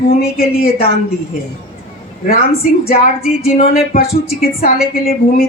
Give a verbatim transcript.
भूमि के लिए दान दी है। राम सिंह जाट जी जिन्होंने पशु चिकित्सालय के लिए भूमि